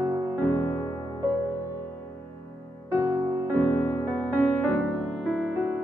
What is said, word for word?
(no speech)